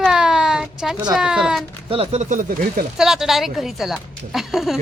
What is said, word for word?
छान छान. चला चला चला घरी चला. चला आता डायरेक्ट घरी चला.